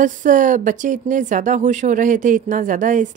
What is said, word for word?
बस बच्चे इतने ज़्यादा खुश हो रहे थे, इतना ज़्यादा इस